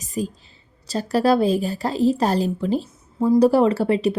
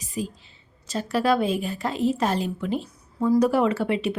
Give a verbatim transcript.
వేసి చక్కగా వేగాక ఈ తాలింపుని ముందుగా ఉడకబెట్టి